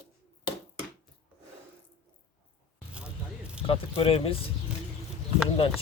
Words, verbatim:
Katık böreğimiz fırından